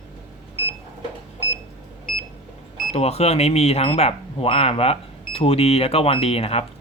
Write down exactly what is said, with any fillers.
ตัวเครื่องนี้มีทั้งแบบหัวอ่านว่า ทู ดี แล้วก็ วัน ดี นะครับ